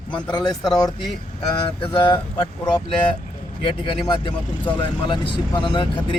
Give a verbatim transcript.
मंत्रालय स्तरावरती त्याचा पाठपुरावा आपल्या या ठिकाणी माध्यमातून चालू आहे. मला निश्चितपणानं खात्री